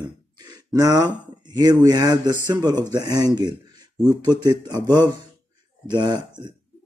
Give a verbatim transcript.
Now, here we have the symbol of the angle. We put it above the